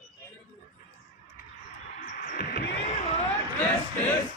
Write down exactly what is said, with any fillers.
Justice